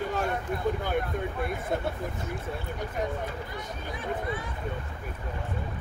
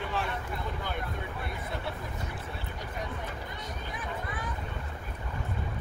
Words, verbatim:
We put him out at third base, seven foot three, so I think it's